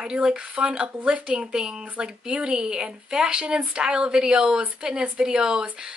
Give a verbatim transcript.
I do like fun, uplifting things like beauty and fashion and style videos, fitness videos,